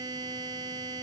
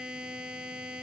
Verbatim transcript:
(no speech)